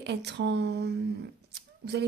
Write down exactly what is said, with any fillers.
être en... Vous allez